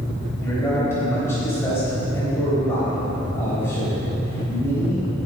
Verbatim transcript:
In regard to much success and or lack of shape,